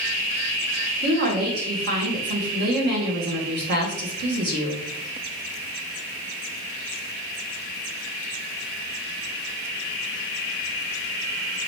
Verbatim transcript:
When you are late, you find that some familiar mannerism of your spouse displeases you.